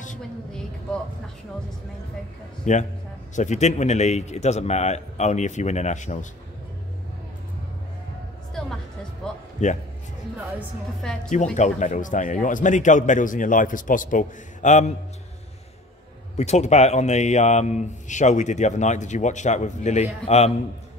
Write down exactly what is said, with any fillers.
Just win the league, but Nationals is the main focus. Yeah. So. so if you didn't win the league, it doesn't matter, only if you win the Nationals. Still matters, but yeah. Not as more. Prefer to you want gold medals, don't you? Yeah. You want as many gold medals in your life as possible. Um, we talked about it on the um, show we did the other night. Did you watch that with Lily? Yeah. Um,